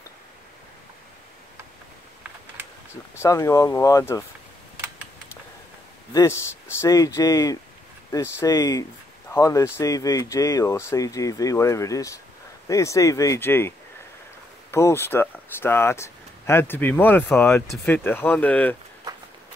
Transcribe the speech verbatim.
Something along the lines of this C G, this C Honda C V G or C G V, whatever it is. I think it's C V G. Pull st start had to be modified to fit the Honda